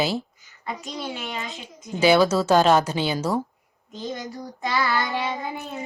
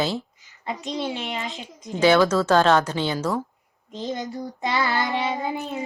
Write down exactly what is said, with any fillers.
అతి వినయాశక్తి దేవదూతారాధనయందు దేవదూతారాధనయందు